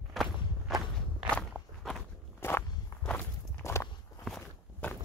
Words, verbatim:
(no speech)